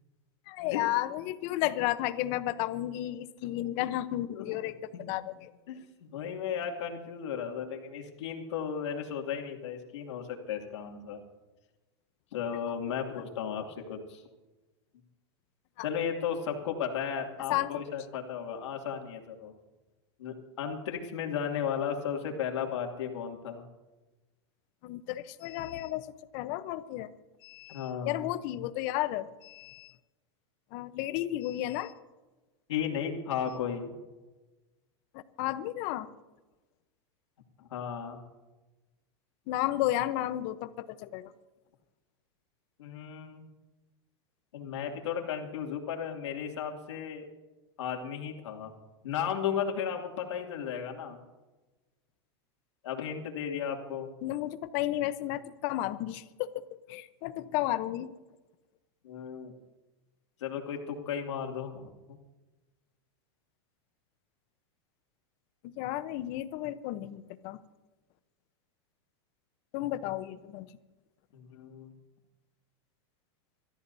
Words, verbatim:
अरे यार मुझे क्यों लग रहा था कि मैं बताऊंगी स्किन का नाम दूंगी और एकदम बता दोगे। वही मैं यार कंफ्यूज हो रहा था, लेकिन स्किन तो मैंने सोचा ही नहीं था स्किन हो सकता है इसका आंसर। तो मैं पूछता हूँ आपसे कुछ। चलो हाँ, ये तो सबको पता है, आसान आपको सा भी शायद पूछना। पता होगा, आसान ही है चलो। न- अंतरिक्ष में जाने वाला सबसे पहला भारतीय कौन था? अंतरिक्ष में जाने वाला सबसे पहला भारतीय। यार हाँ। वो थी, वो तो यार लेडी थी, वही है ना। ही नहीं था कोई। आदमी था। हाँ। नाम दो यार, नाम दो तब पता चलेगा। हम्म, मैं भी थोड़ा कंफ्यूज हूँ, पर मेरे हिसाब से आदमी ही था। नाम दूंगा तो फिर आपको पता ही चल जाएगा ना। अब हिंट दे दिया आपको। ना मुझे पता ही नहीं, वैसे मैं तुक्का मारूंगी। मैं तुक्का मारूंगी। हम्म, चलो कोई तुक्का ही मार दो। यार ये तो मेरे को नहीं पता। तुम बताओ ये तो मुझे। हम्म,